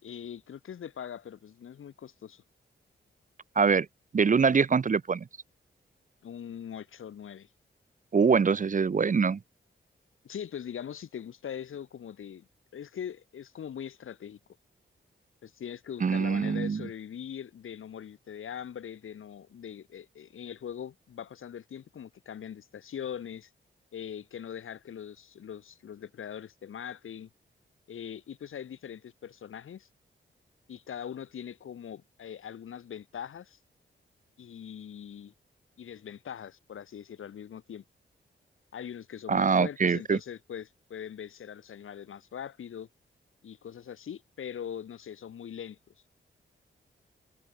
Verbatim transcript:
Eh, creo que es de paga, pero pues no es muy costoso. A ver, del uno al diez, ¿cuánto le pones? Un ocho nueve. Uh, entonces es bueno. Sí, pues digamos si te gusta eso como de... Es que es como muy estratégico. Pues tienes que buscar la manera de Mm, sobrevivir, de no morirte de hambre, de no... De, eh, eh, en el juego va pasando el tiempo y como que cambian de estaciones, eh, que no dejar que los, los, los depredadores te maten. Eh, y pues hay diferentes personajes y cada uno tiene como eh, algunas ventajas y, y desventajas, por así decirlo, al mismo tiempo. Hay unos que son más ah, ok, fuertes, ok. entonces pues pueden vencer a los animales más rápido y cosas así, pero no sé, son muy lentos.